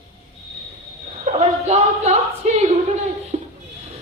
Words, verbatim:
আমার গা কাঁপছে এই ঘটনায়।